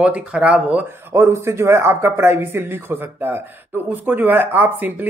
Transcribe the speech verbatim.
बहुत ही खराब हो और उससे जो है आपका प्राइवेसी लीक हो सकता है। तो उसको जो है आप सिंपली